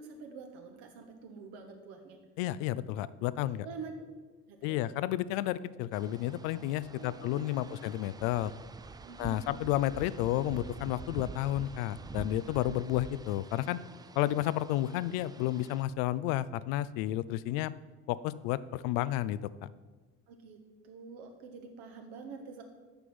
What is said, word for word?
Sampai dua tahun, Kak, sampai tumbuh banget buahnya? Iya iya betul, Kak, dua tahun, Kak. Lama berarti Iya, lama karena juga. bibitnya kan dari kecil, Kak, bibitnya itu paling tingginya sekitar turun lima puluh sentimeter. Nah, sampai dua meter itu membutuhkan waktu dua tahun, Kak, dan dia itu baru berbuah gitu. Karena kan kalau di masa pertumbuhan dia belum bisa menghasilkan buah karena si nutrisinya fokus buat perkembangan gitu, Kak. Oh gitu, oke jadi paham banget nih so